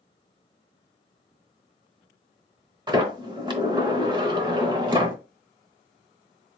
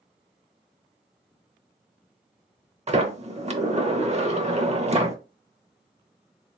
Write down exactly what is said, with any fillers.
(no speech)